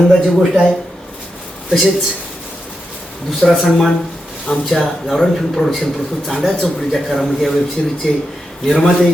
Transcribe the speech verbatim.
आनंदाची गोष्ट आहे। तसेच दुसरा सन्मान आमच्या गावरान फिल्म प्रोडक्शन प्रस्तुत चांड्या चौकडीच्या करामध्ये या वेबसिरीजचे निर्माते